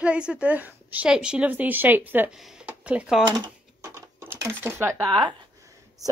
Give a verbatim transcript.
plays with the shapes. She loves these shapes that click on and stuff like that. So